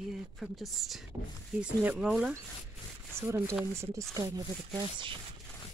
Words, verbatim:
Yeah, from just using that roller. So what I'm doing is I'm just going over the brush